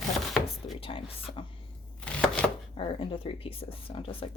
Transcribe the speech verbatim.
cut this three times, so, or into three pieces, so just like